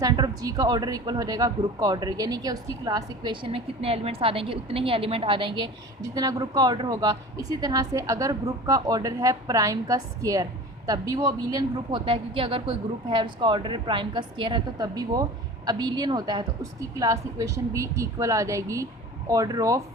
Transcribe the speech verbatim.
Centre of जी का order equal हो जाएगा ग्रुप का ऑर्डर, यानी कि उसकी क्लास इक्वेशन में कितने एलिमेंट्स आ जाएंगे उतने ही एलिमेंट आ जाएंगे जितना ग्रुप का ऑर्डर होगा। इसी तरह से अगर ग्रुप का ऑर्डर है प्राइम का स्क्वायर तब भी वो अबेलियन ग्रुप होता है, क्योंकि अगर कोई ग्रुप है और उसका ऑर्डर प्राइम का स्क्वायर है तो तब भी वो अबेलियन होता है, तो उसकी क्लास इक्वेशन भी इक्वल आ जाएगी ऑर्डर ऑफ